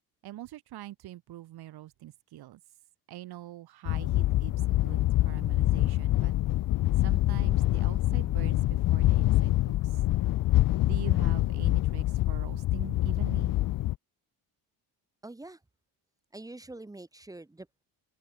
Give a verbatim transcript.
I'm also trying to improve my roasting skills. I know high heat gives good caramelization, but sometimes the outside burns before the inside cooks. Do you have any tricks for roasting evenly? Oh, yeah. I usually make sure the